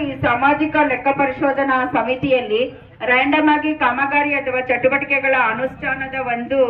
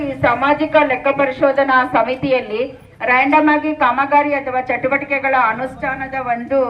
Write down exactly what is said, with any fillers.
ಈ ಸಾಮಾಜಿಕ ಲೆಕ್ಕ ಪರಿಶೋಧನಾ ಸಮಿತಿಯಲ್ಲಿ ರ್ಯಾಂಡಮ್ ಆಗಿ ಕಾಮಗಾರಿ ಅಥವಾ ಚಟುವಟಿಕೆಗಳ ಅನುಷ್ಠಾನದ ಒಂದು